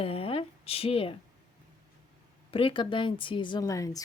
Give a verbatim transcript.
Е, Ч. При каденції Зеленського